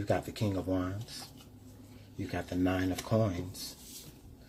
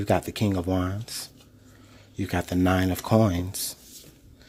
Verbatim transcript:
You got the King of Wands. You got the Nine of Coins.